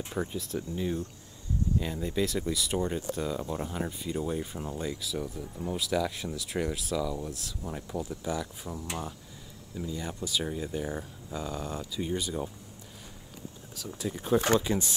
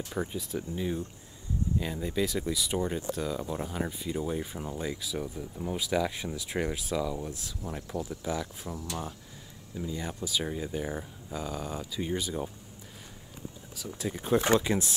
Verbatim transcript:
purchased it new, and they basically stored it uh, about one hundred feet away from the lake. So the, the most action this trailer saw was when I pulled it back from uh, the Minneapolis area there uh, two years ago. So we'll take a quick look inside.